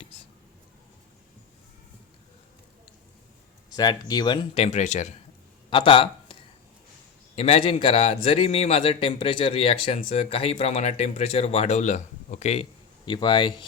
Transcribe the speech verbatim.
That given temperature. आता imagine करा, जरी मी माझं टेम्परेचर रिॲक्शनचं काही प्रमाणात टेम्परेचर वाढवलं, ओके, इफ आय